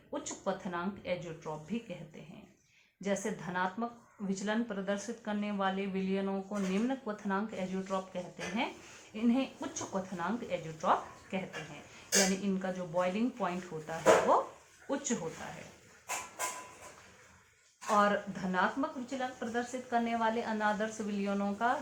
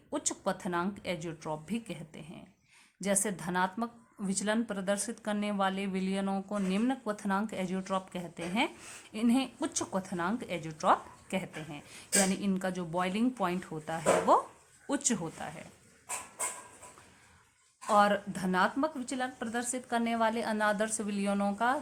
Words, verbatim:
उच्च पथनांक एजियोट्रॉप भी कहते हैं। जैसे धनात्मक विचलन प्रदर्शित करने वाले विलयनों को निम्न क्वथनांक एजियोट्रॉप कहते हैं, इन्हें उच्च क्वथनांक एजियोट्रॉप कहते हैं। यानी इनका जो बॉइलिंग पॉइंट होता है वो उच्च होता है। और धनात्मक विचलन प्रदर्शित करने वाले अनादर्श विलयनों का